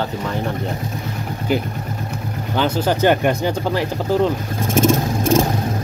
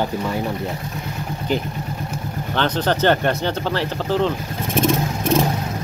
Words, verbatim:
lagi mainan dia. Oke, langsung saja gasnya cepat naik cepat turun.